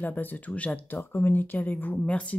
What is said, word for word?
la base de tout. J'adore communiquer avec vous. Merci